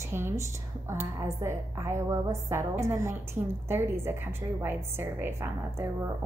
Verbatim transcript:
changed uh, as the Iowa was settled. In the nineteen thirties, a countrywide survey found that there were